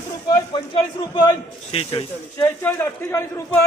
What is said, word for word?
रुपये पंचेचाळीस रुपये शेहेचाळीस शेहेचाळीस अठ्ठेचाळीस रुपये